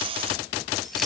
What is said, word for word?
(no speech)